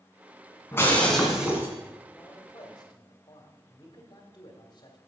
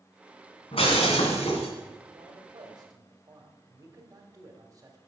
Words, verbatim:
We could not do it on such